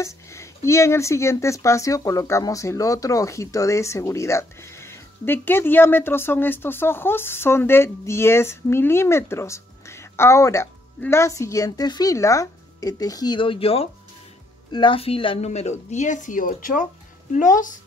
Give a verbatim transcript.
Y en el siguiente espacio colocamos el otro ojito de seguridad. ¿De qué diámetro son estos ojos? Son de diez milímetros. Ahora, la siguiente fila, he tejido yo la fila número dieciocho. Los